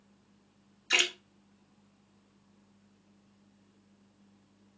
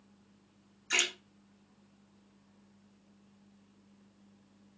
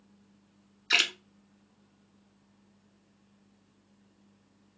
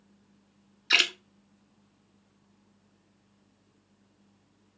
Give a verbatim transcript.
(no speech)